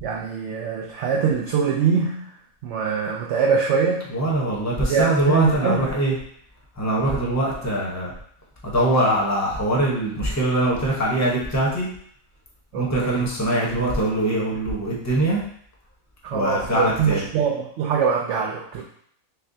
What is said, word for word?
يعني حياة الشغل دي متعبة شوية. وانا والله بس انا دلوقتي انا اروح ايه انا اروح دلوقتي ادور على حوار المشكلة اللي انا قلت لك عليها دي بتاعتي. ممكن اكلم الصنايعي دلوقتي اقول له ايه اقول له ايه الدنيا وارجع لك تاني. دي حاجة برجع له.